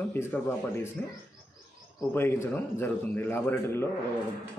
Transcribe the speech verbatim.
Physical ప్రాపర్టీస్ని ఉపయోగించడం జరుగుతుంది. ల్యాబొరేటరీలో